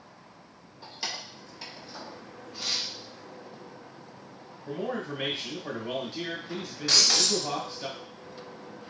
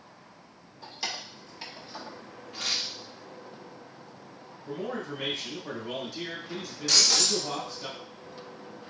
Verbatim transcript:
For more information or to volunteer, please visit Virtual Hawks dot com.